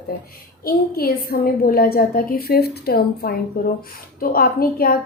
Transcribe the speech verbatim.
है। In case हमें बोला जाता कि फिफ्थ टर्म फाइंड करो, तो आपने क्या